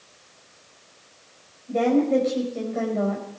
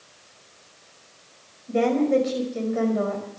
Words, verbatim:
Then the chieftain Gandot